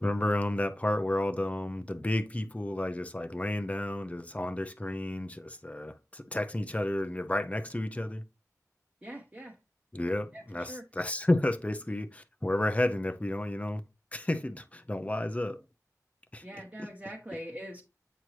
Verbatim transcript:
Remember, um, that part where all the, um, the big people, like, just, like, laying down, just on their screen, just, uh, t texting each other, and they're right next to each other? Yeah, yeah. Yep, Yeah, for that's sure. that's that's basically where we're heading if we don't, you know, don't wise up. Yeah, no, exactly. It was